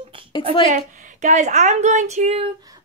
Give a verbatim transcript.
It's okay, like, guys, I'm going to